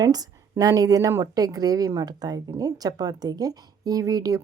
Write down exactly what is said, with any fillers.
Friends, ನಾನು ಇದನ್ನು ಮೊಟ್ಟೆ ಗ್ರೇವಿ ಮಾಡ್ತಾಯಿದ್ದೀನಿ ಚಪಾತಿಗೆ. ಈ ವಿಡಿಯೋ